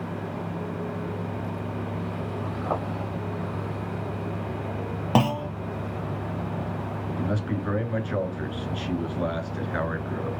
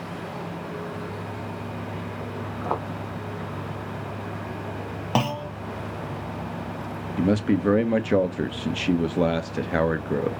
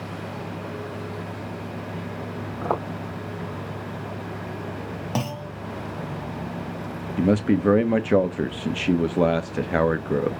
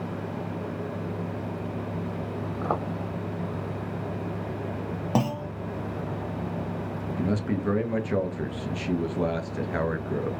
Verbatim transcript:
You must be very much altered since she was last at Howard Grove.